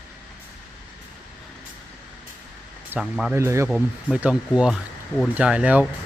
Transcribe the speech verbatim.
สั่งมาได้เลยครับผมไม่ต้องกลัวโอนจ่ายแล้ว